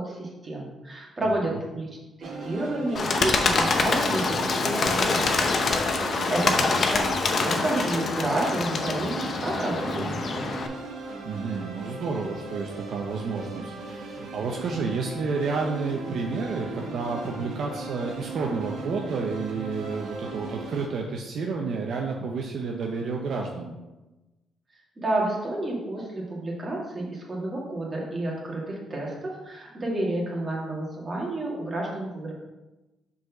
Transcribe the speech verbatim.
систем, проводят Мгм. публичное тестирование и внедряют разработчиков в продукцию. Это повышает эффективность трат и устранить от работы ошибок. Мгм. Ну, здорово, что есть такая возможность. А вот скажи, есть ли реальные примеры, когда публикация исходного кода и вот это вот открытое тестирование реально повысили доверие у граждан? Да, в Эстонии после публикации исходного кода и открытых тестов доверие к онлайн-голосованию у граждан выросло.